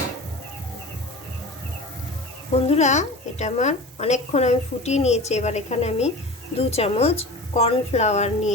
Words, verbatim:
বন্ধুরা এটা আমার অনেকক্ষণ আমি ফুটিয়ে নিয়েছি। এবার এখানে আমি দু চামচ কর্নফ্লাওয়ার নিয়ে